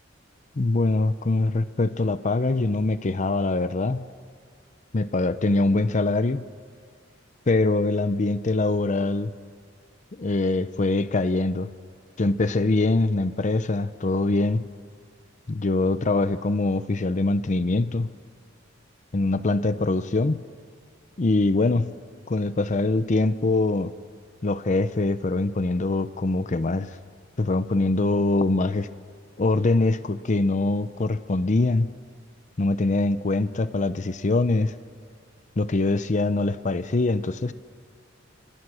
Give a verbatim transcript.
Bueno, con respecto a la paga, yo no me quejaba, la verdad. Me paga, tenía un buen salario, pero el ambiente laboral eh, fue decayendo. Yo empecé bien en la empresa, todo bien. Yo trabajé como oficial de mantenimiento en una planta de producción y bueno, con el pasar del tiempo los jefes fueron imponiendo como que más, se fueron poniendo más es- órdenes co- que no correspondían, no me tenían en cuenta para las decisiones, lo que yo decía no les parecía, entonces